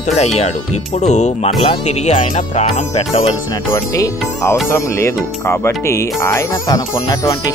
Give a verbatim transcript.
ముక్తుడయ్యాడు. ఇప్పుడు మరలా తిరిగి ఆయన ప్రాణం పెట్టవలసినటువంటి అవసరం లేదు. కాబట్టి ఆయన తనకున్నటువంటి